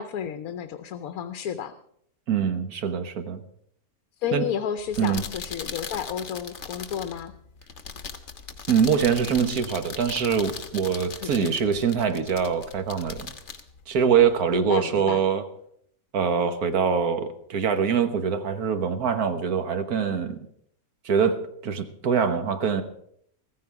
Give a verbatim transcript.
部分人的那种生活方式吧。嗯，是的，是的。所以那你以后是想嗯。就是留在欧洲工作吗？嗯，目前是这么计划的，但是我自己是一个心态比较开放的人。其实我也考虑过明白明白。说，呃，回到就亚洲，因为我觉得还是文化上，我觉得我还是更觉得就是东亚文化更